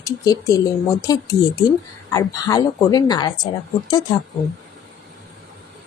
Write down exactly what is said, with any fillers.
এটিকে তেলের মধ্যে দিয়ে দিন আর ভালো করে নাড়াচাড়া করতে থাকুন।